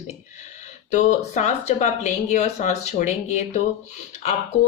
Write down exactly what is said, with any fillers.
में। तो सांस जब आप लेंगे और सांस छोड़ेंगे तो आपको